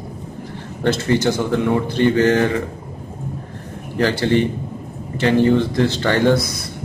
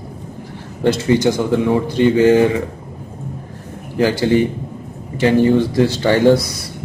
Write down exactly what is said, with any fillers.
best features of the Note three, where you actually can use this stylus